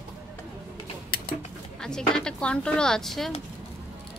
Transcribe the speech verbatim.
আচ্ছা এখানে একটা কন্ট্রোলও আছে।